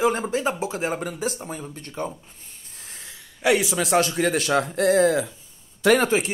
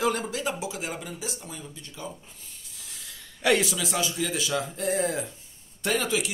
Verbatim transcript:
Eu lembro bem da boca dela abrindo desse tamanho pra me pedir calma. É isso a mensagem que eu queria deixar. É, treina a tua equipe.